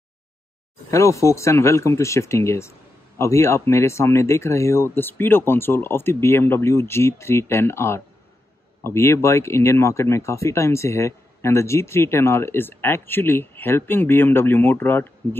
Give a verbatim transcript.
Hello folks and welcome to Shifting Gears. अभी आप मेरे सामने देख रहे हो the स्पीडो console of the B M W G three ten R. अब ये बाइक इंडियन मार्केट में काफ़ी टाइम से है and the G three ten R is actually helping B M W Motorrad